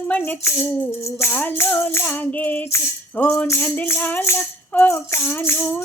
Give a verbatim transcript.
મને તું વાલો લાગે છે. ઓ નંદલાલ ઓ કાનુ